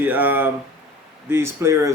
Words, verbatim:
um, these players